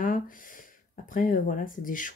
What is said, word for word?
Après, euh, voilà, c'est des choix.